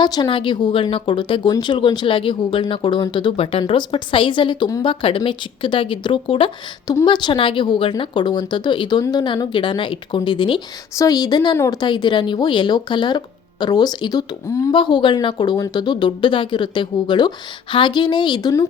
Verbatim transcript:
ಚೆನ್ನಾಗಿ ಹೂಗಳನ್ನ ಕೊಡುತ್ತೆ. ಗೊಂಚಲು ಗೊಂಚಲಾಗಿ ಹೂಗಳನ್ನ ಕೊಡುವಂಥದ್ದು ಬಟನ್ ರೋಸ್. ಬಟ್ ಸೈಜಲ್ಲಿ ತುಂಬ ಕಡಿಮೆ ಚಿಕ್ಕದಾಗಿದ್ದರೂ ಕೂಡ ತುಂಬ ಚೆನ್ನಾಗಿ ಹೂಗಳನ್ನ ಕೊಡುವಂಥದ್ದು. ಇದೊಂದು ನಾನು ಗಿಡನ ಇಟ್ಕೊಂಡಿದ್ದೀನಿ. ಸೊ ಇದನ್ನು ನೋಡ್ತಾ ಇದ್ದೀರಾ ನೀವು, ಯೆಲ್ಲೋ ಕಲರ್ ರೋಸ್. ಇದು ತುಂಬ ಹೂಗಳನ್ನ ಕೊಡುವಂಥದ್ದು, ದೊಡ್ಡದಾಗಿರುತ್ತೆ ಹೂಗಳು. ಹಾಗೆಯೇ ಇದನ್ನು